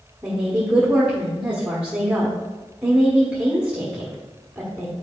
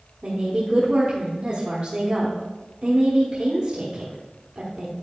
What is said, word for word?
They may be good workmen as far as they go. They may be painstaking, but they